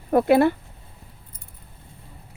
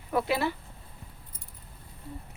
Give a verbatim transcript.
ఓకేనా?